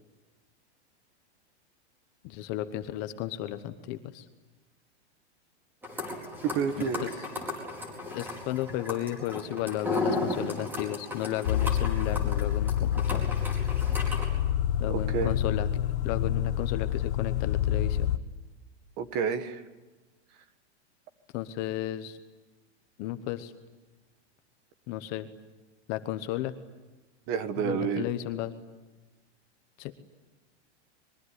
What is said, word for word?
Yo solo pienso en las consolas antiguas. ¿Qué prefieres? Es que cuando juego videojuegos igual lo hago en las consolas antiguas. No lo hago en el celular, no lo hago en el computador. Lo hago Ok, en consola, lo hago en una consola que se conecta a la televisión. ok. Entonces, no pues, no sé, la consola, Dejar de ver igual la video. televisión va. Sí,